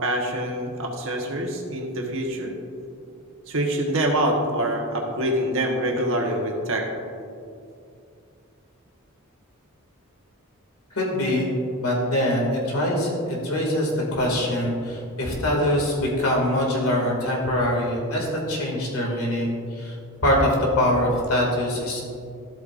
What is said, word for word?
fashion accessories in the future, switching them out or upgrading them regularly with tech. Could be, but then it, rise, it raises the question if tattoos become modular or temporary, does that change their meaning? Part of the power of tattoos is